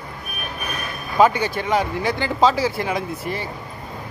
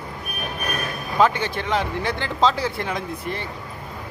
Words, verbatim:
பாட்டு கச்சேரிலாம் இருந்துச்சு. நேற்று நைட்டு பாட்டு கச்சேரி நடந்துச்சு.